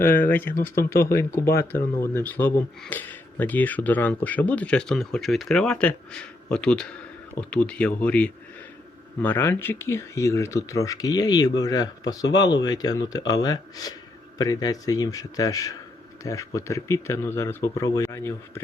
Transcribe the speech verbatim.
витягнув з того інкубатора, ну одним словом, надію, що до ранку ще буде, часто не хочу відкривати. Отут, отут є вгорі маранчики, їх вже тут трошки є, їх би вже пасувало витягнути, але прийдеться їм ще теж, теж потерпіти. Ну зараз попробую ранів.